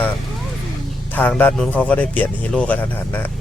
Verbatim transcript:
ทางด้านนู้นเขาก็ได้เปลี่ยนฮีโร่กระทันหันนะ